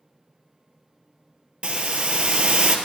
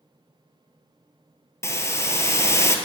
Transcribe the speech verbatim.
(no speech)